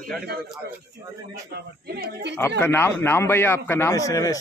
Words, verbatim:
आपका नाम नाम भैया आपका नाम?